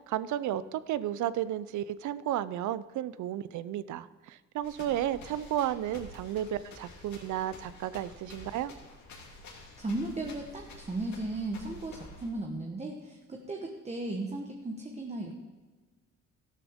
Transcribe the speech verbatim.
감정이 어떻게 묘사되는지 참고하면 큰 도움이 됩니다. 평소에 참고하는 장르별 작품이나 작가가 있으신가요? 장르별로 딱 정해진 참고 작품은 없는데 그때그때 인상 깊은 책이나